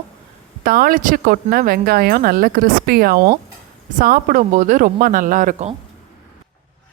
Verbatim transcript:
தாளித்து கொட்டின வெங்காயம் நல்ல கிறிஸ்பியாகவும் சாப்பிடும்போது ரொம்ப நல்லாயிருக்கும்.